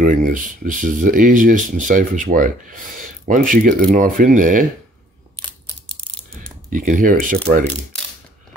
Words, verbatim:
doing this. This is the easiest and safest way. Once you get the knife in there, you can hear it separating.